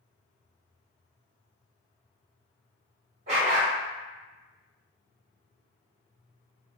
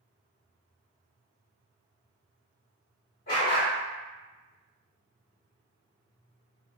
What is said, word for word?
(no speech)